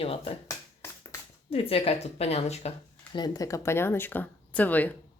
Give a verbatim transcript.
Дивіться, яка тут паняночка. Гляньте, яка паняночка. Це ви.